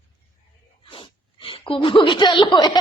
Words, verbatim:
কুকুর কেটা লয়ে